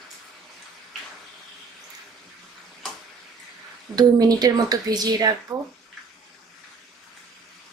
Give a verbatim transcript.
দুই মিনিটের মতো ভিজিয়ে রাখবো।